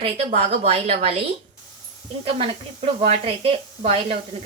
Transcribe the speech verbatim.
Water అయితే బాగా boil అవ్వాలి. ఇంకా మనకు ఇప్పుడు వాటర్ అయితే బాయిల్ అవుతుంది.